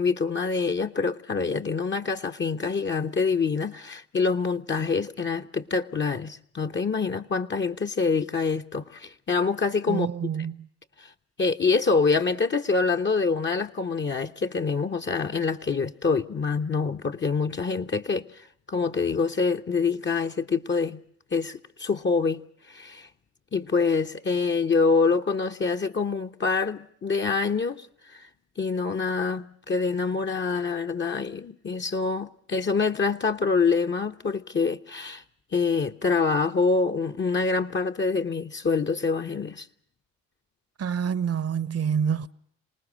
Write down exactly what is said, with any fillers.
invitó a una de ellas, pero claro, ella tiene una casa finca gigante divina y los montajes eran espectaculares. No te imaginas cuánta gente se dedica a esto. Éramos casi como once. Mm, Eh, y eso, obviamente te estoy hablando de una de las comunidades que tenemos, o sea, en las que yo estoy, más no, porque hay mucha gente que, como te digo, se dedica a ese tipo de, es su hobby. Y pues eh, yo lo conocí hace como un par de años y no, nada, quedé enamorada, la verdad. Y eso, eso me trae hasta problemas porque eh, trabajo, un- una gran parte de mi sueldo se va en eso. ah, no, entiendo.